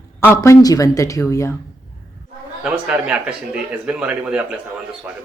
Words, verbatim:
आपण जिवंत ठेवूया. नमस्कार, मी आकाश शिंदे. एस बी एन मराठीमध्ये आपल्या सर्वांचं स्वागत